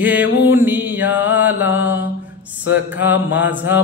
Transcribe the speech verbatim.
घेऊन आला सखा माझा